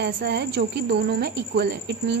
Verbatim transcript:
ऐसा है जो कि दोनों में इक्वल है। It means